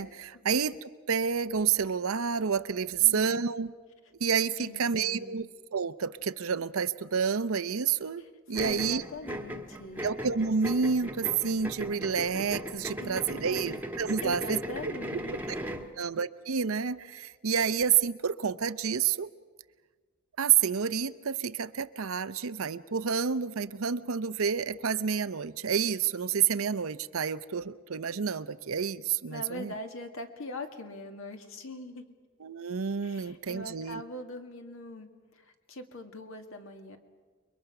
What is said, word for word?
Aí tu pega o celular ou a televisão, e aí fica meio solta, porque tu já não tá estudando, é isso? E aí é o teu Exatamente. momento, assim, de relax, de prazer, é esse. Vamos lá, às vezes Exatamente. aqui, né, e aí, assim, por conta disso, a senhorita fica até tarde, vai empurrando, vai empurrando, quando vê é quase meia-noite. É isso? Não sei se é meia-noite, tá, eu que tô tô imaginando aqui, é isso, Na mais ou menos? verdade é até pior que meia-noite. Hum, Eu entendi. acabo dormindo, tipo duas da manhã.